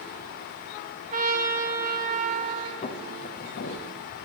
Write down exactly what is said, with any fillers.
(no speech)